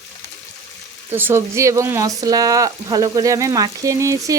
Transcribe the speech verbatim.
তো সবজি এবং মশলা ভালো করে আমি মাখিয়ে নিয়েছি।